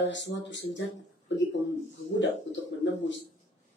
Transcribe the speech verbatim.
suatu senjata bagi pemuda untuk menembus